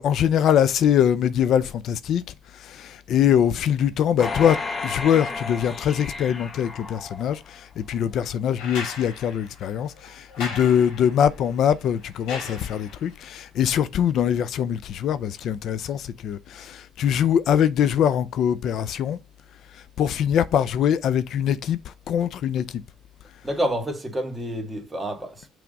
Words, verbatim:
en général assez euh, médiéval fantastique. Et au fil du temps, bah, toi, joueur, tu deviens très expérimenté avec le personnage. Et puis le personnage, lui aussi, acquiert de l'expérience. Et de, de map en map, tu commences à faire des trucs. Et surtout, dans les versions multijoueurs, bah, ce qui est intéressant, c'est que tu joues avec des joueurs en coopération pour finir par jouer avec une équipe contre une équipe. D'accord, bah en fait, c'est comme des... des... Enfin,